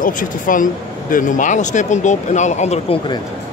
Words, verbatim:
Ten opzichte van de normale Snap-on Dop en alle andere concurrenten.